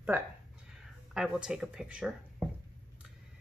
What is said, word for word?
but I will take a picture